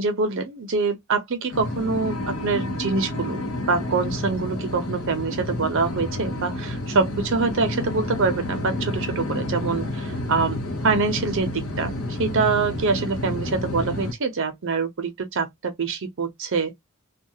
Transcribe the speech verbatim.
যে বললেন যে, আপনি কি কখনো আপনার জিনিসগুলো বা কনসার্ন গুলো কি কখনো ফ্যামিলির সাথে বলা হয়েছে? বা সবকিছু হয়তো একসাথে বলতে পারবেন না। বাট ছোট, ছোট করে যেমন আম ফাইন্যান্সিয়াল যে দিকটা, সেটা কি আসলে ফ্যামিলির সাথে বলা হয়েছে যে আপনার উপর একটু চাপটা বেশি পড়ছে?